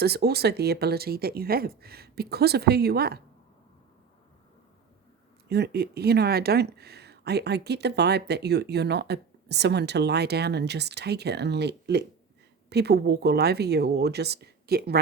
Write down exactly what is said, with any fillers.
is also the ability that you have because of who you are. You, you know, I don't, I, I get the vibe that you, you're not a, someone to lie down and just take it and let, let people walk all over you or just get run